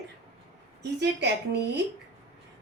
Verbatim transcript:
is a technique